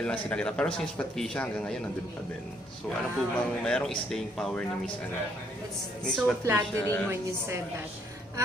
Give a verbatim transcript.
lang sinakita. Pero since Patricia hanggang ngayon nandun pa din. So ano po bang mayroong staying power ni Miss ano? It's Miss so Patricia. Flattering when you said that.